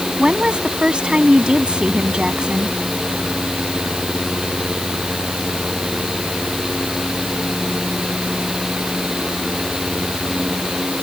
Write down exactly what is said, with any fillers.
When was the first time you did see him, Jackson?